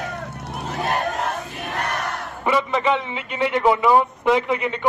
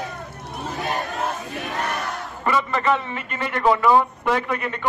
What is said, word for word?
Πρώτη μεγάλη νίκη είναι γεγονός. Το έκτο γενικό